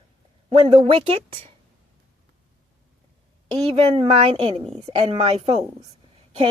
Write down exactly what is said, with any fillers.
When the wicked, even mine enemies and my foes,